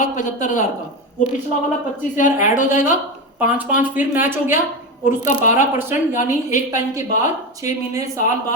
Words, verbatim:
पचहत्तर हजार का, वो पिछला वाला पच्चीस हजार ऐड हो जाएगा, पांच पांच फिर मैच हो गया और उसका बारह परसेंट यानी एक टाइम के बाद छह महीने साल बाद